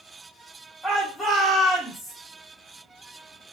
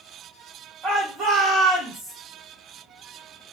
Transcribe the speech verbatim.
Advance!